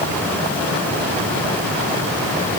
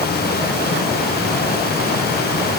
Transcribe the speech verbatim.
(no speech)